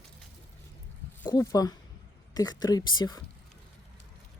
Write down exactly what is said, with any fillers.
Купа тих трипсів.